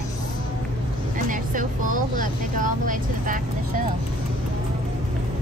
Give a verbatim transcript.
And they're so full. Look, they go all the way to the back of the shelf.